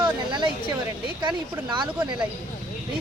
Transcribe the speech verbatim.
నెల నెల ఇచ్చేవారండి, కానీ ఇప్పుడు నాలుగో నెల అయింది.